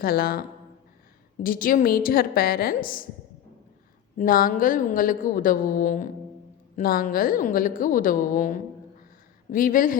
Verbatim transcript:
Kala, did you meet her parents? நாங்கள் உங்களுக்கு உதவுவோம். நாங்கள் உங்களுக்கு உதவுவோம். we will